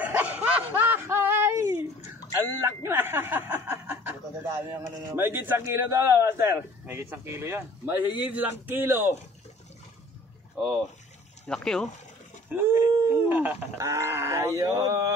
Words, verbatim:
Ang laki na. May higit isang kilo daw, master. May higit isang kilo yan. May higit isang kilo. Oh. Laki oh. Ayun.